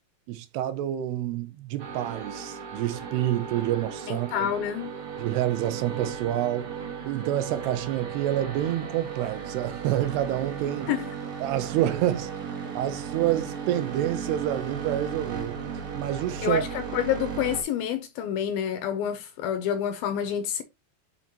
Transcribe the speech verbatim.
estado de paz, de espírito, de emoção, Mental, né? de realização pessoal. Então, essa caixinha aqui, ela é bem complexa. Cada um tem as suas, as suas pendências ali para resolver. Mas o Eu acho som, que a coisa do conhecimento também, né? Alguma, de alguma forma a gente